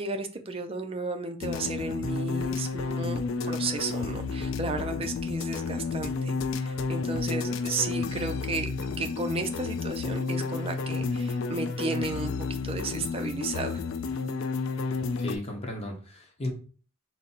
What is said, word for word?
Llegar a este periodo nuevamente va a ser el mismo proceso, ¿no? La verdad es que es desgastante. Entonces sí creo que, que con esta situación es con la que me tiene un poquito desestabilizada. Ok, comprendo. Y